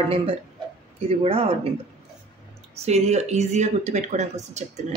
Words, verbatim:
Number, ఇది కూడా odd number. So ఇది ఈజీగా గుర్తుపెట్టుకోవడం కోసం చెప్తున్నాను.